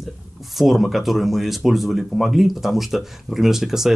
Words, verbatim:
формы, которые мы использовали, помогли, потому что, например, если касается